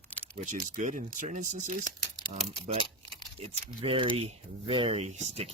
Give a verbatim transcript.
which is good in certain instances, um, but it's very, very sticky.